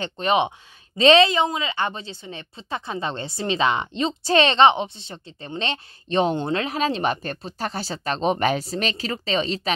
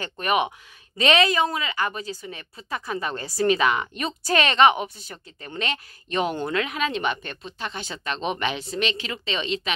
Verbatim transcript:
했고요. 내 영혼을 아버지 손에 부탁한다고 했습니다. 육체가 없으셨기 때문에 영혼을 하나님 앞에 부탁하셨다고 말씀에 기록되어 있다는